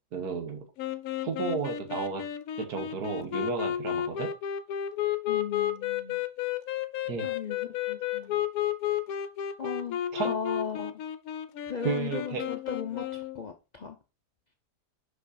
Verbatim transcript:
그 후보에도 나올 정도로 유명한 드라마거든? 음. 예. 아 편 나 배우 그 이름을 배 절대 못 맞출 것 같아.